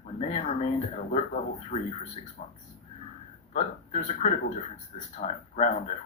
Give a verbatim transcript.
when Mayen remained at alert level three for six months. But there's a critical difference this time, ground F